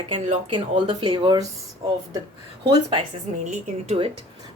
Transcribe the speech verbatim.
I can lock in all the flavors of the whole spices mainly into it.